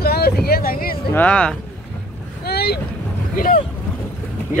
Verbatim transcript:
Ah. Ay, mira.